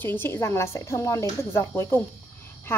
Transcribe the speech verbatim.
chứ anh chị rằng là sẽ thơm ngon đến từng giọt cuối cùng.